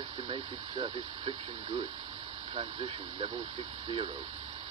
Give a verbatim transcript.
Estimated surface friction good. Transition level six zero.